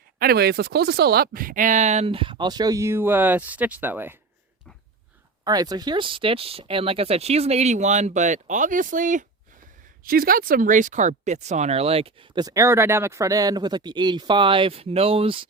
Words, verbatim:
Anyways, let's close this all up and I'll show you uh, Stitch that way. All right, so here's Stitch, and like I said, she's an eighty-one, but obviously she's got some race car bits on her, like this aerodynamic front end with like the eighty-five, nose